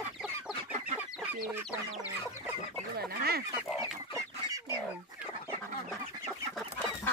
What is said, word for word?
Chị cho nó như vậy nè ha.